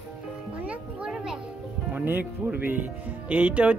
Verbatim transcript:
অনেক পড়বে অনেক পড়বে এইটা